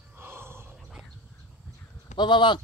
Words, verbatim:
Vâng vâng vâng.